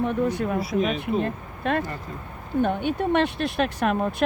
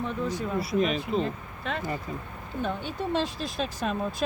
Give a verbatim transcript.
Odłożyłam już chyba, nie, tu, nie? Tak? Na tym. No i tu masz też tak samo.